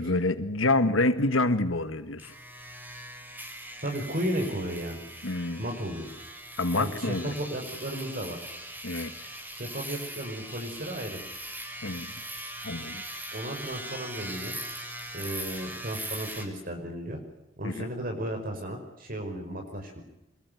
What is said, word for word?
Böyle cam, renkli cam gibi oluyor diyorsun. Tabii koyu renk oluyor yani. Hmm. Mat oluyor. Ha, mat mı? Şeffaf yaptıklarımız da var. Evet. Şeffaf yaptıklarımız bu polisleri ayrı. Hmm. Ona transparan deniliyor. Ee, transparan polisler deniliyor. Onun üzerine ne kadar boya atarsan şey oluyor, matlaşmıyor.